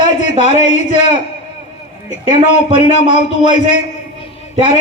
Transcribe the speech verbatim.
જે ધારે ઈ જ એનો પરિણામ આવતું હોય છે ત્યારે